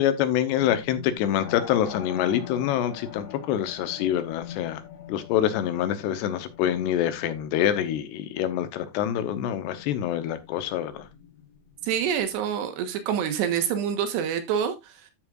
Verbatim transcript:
Ya también es la gente que maltrata a los animalitos. No, sí, tampoco es así, ¿verdad? O sea, los pobres animales a veces no se pueden ni defender y, y ya maltratándolos. No, así no es la cosa, ¿verdad? Sí, eso, es como dice, en este mundo se ve de todo.